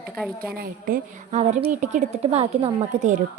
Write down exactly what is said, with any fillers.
കഴിക്കാനായിട്ട് അവർ വീട്ടിലേക്ക് എടുത്തിട്ട് ബാക്കി നമുക്ക് തരും.